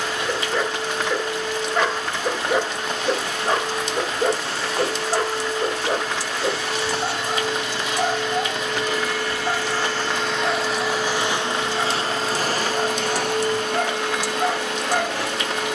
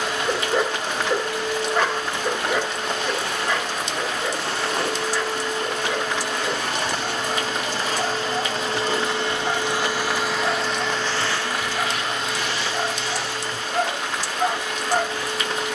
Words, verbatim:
(no speech)